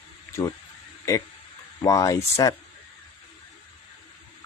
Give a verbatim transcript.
จุด x y z